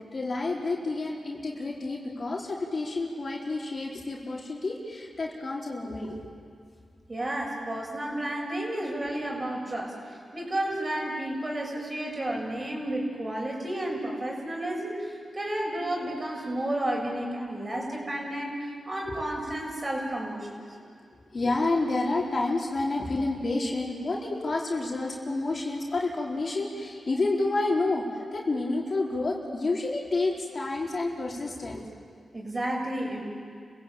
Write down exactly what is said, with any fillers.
reliability and integrity, because reputation quietly shapes the opportunity that comes our way. Yes, personal branding is really about trust because when people associate your name with quality and professionalism, career growth becomes more organic and less dependent on constant self promotions. Yeah, and there are times when I feel impatient, wanting fast results, promotions, or recognition, even though I know that meaningful growth usually takes time and persistence. Exactly.